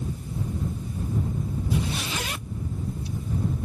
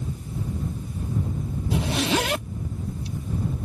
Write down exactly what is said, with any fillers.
(no speech)